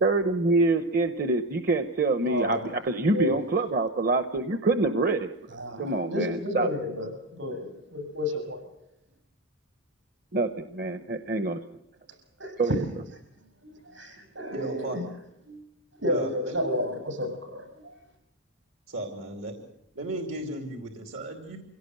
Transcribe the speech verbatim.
thirty years into this, you can't tell me, because you be on Clubhouse a lot, so you couldn't have read it. Come on, just, man. Just go ahead, brother. Go ahead. What's your point? Nothing, man. Hang on. Go ahead, bro. You don't talk. Yeah, what's up? What's up, man? Let, let me engage on you with this. Uh, you,